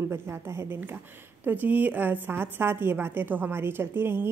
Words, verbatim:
बन जाता है दिन का। तो जी साथ साथ ये बातें तो हमारी चलती रहेंगी।